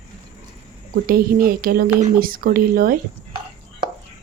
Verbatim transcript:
গোটেইখিনি একেলগে মিক্স কৰি লৈ